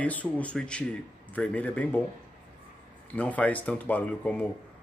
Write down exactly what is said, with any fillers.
Isso, o switch vermelho é bem bom, não faz tanto barulho como